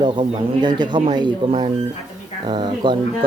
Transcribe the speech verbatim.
รอความหวังยังจะเข้ามาอีกประมาณก่อน